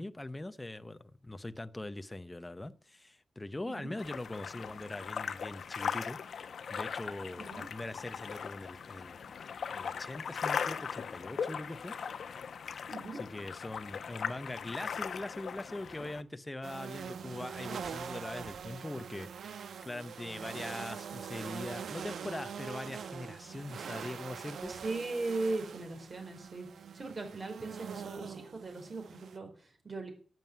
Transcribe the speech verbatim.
Yo al menos, eh, bueno, no soy tanto del diseño, la verdad. Pero yo al menos yo lo conocí cuando era bien, bien chiquitito. De hecho, la primera serie salió como en el, en el ochenta, si no me equivoco, ochenta y ocho creo que fue. Así que son un manga clásico, clásico, clásico, que obviamente se va viendo cómo va evolucionando a través del tiempo, porque claramente tiene varias, no sé, diría, no temporadas, pero varias generaciones, no sabría cómo decirte. Sí, generaciones, sí. Sí, porque al final piensan que son los hijos de los hijos. Por ejemplo, Jolie,